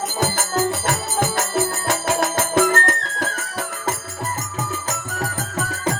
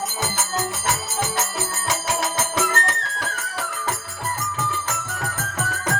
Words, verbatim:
(no speech)